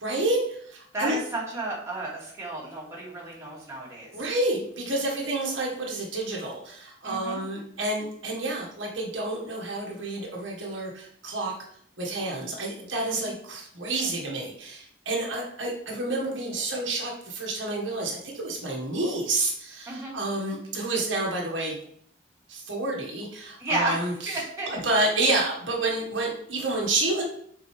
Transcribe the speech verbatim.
right? That And is such a a skill nobody really knows nowadays. right, because everything's like, what is it, digital. Mhm. Um, and and yeah, like they don't know how to read a regular clock with hands. I that is like crazy to me. And I, I, I remember being so shocked the first time I realized, I think it was my niece, Mhm. um, who is now, by the way, forty. Yeah. Um, but yeah, but when when even when she was